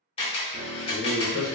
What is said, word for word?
Okay, das